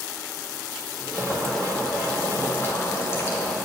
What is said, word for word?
(no speech)